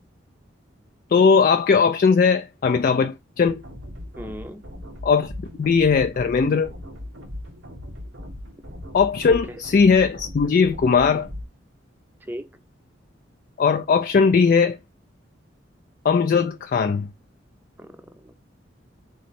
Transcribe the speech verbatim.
तो आपके ऑप्शंस है अमिताभ बच्चन। हम्म। ऑप्शन बी है धर्मेंद्र। Option okay. सी है संजीव कुमार। ठीक। और ऑप्शन डी है अमजद खान।